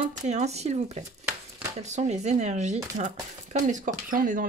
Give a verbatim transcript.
vingt et un, s'il vous plaît. Quelles sont les énergies? Ah, comme les scorpions, on est dans